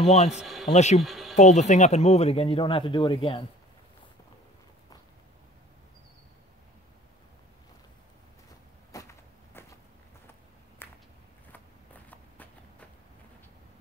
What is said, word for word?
once, unless you fold the thing up and move it again, you don't have to do it again.